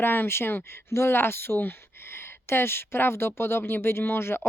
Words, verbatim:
Brałem się do lasu. Też prawdopodobnie być może